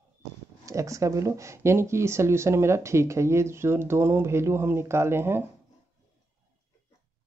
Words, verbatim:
X का value, यानी कि सोल्यूशन मेरा ठीक है। ये जो दोनों वैल्यू हम निकाले हैं